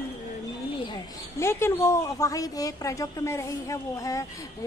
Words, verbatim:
मिली है, लेकिन वो वाहिद एक प्रोजेक्ट में रही है, वो है